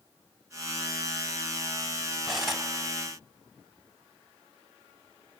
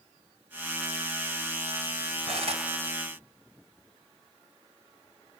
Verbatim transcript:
(no speech)